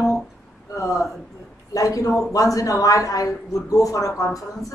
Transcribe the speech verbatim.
Uh, like, you know, once in a while I would go for a conference